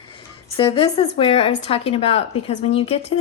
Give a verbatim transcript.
So this is where I was talking about, because when you get to the